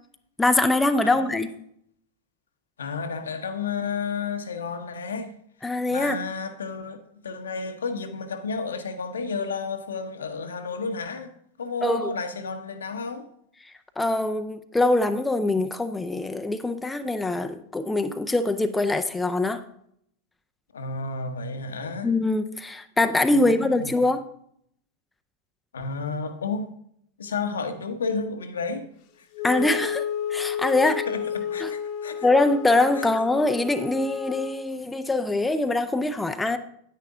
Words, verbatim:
Là dạo này đang ở đâu vậy? À, đặt ở trong ờ, Sài Gòn nè. À thế à? À, từ từ ngày có dịp mà gặp nhau ở Sài Gòn tới giờ là Phương ở Hà Nội luôn hả? Có vô Ừ. lại Sài Gòn lần nào không? Ờ, lâu lắm rồi mình không phải đi công tác nên là cũng mình cũng chưa có dịp quay lại Sài Gòn á. À, vậy hả? Ừ. Đạt đã đi Huế bao giờ chưa? À, à, ô, sao hỏi đúng quê hương của mình vậy? À, à thế à? Tớ đang tớ đang có ý định đi đi đi chơi Huế nhưng mà đang không biết hỏi ai.